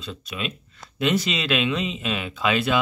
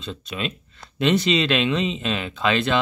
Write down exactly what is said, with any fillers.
보셨죠? 낸시 일행의 예, 가해자